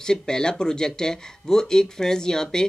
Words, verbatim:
सबसे पहला प्रोजेक्ट है वो एक फ्रेंड्स यहाँ पे